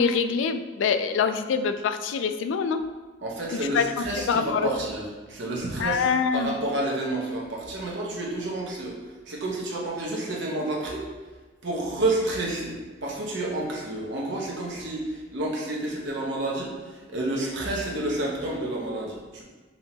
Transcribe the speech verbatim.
est réglé, ben, l'anxiété elle peut partir et c'est bon, non? En fait, Ou c'est tu le vas être anxieux stress par qui va rapport à l'autre. partir. C'est le stress par Ah, rapport à l'événement qui va partir, mais toi, tu es toujours anxieux. C'est comme si tu attendais juste l'événement d'après pour restresser. Parce que tu es anxieux. En gros, c'est comme si l'anxiété c'était la maladie et le stress c'était le symptôme de la maladie.